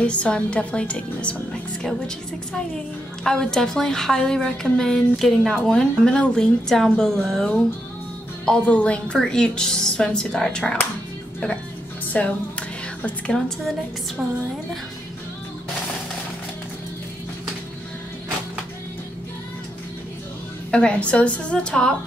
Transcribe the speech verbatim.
So I'm definitely taking this one to Mexico, which is exciting. I would definitely highly recommend getting that one. I'm gonna link down below all the links for each swimsuit that I try on. Okay, so let's get on to the next one. Okay, so this is the top.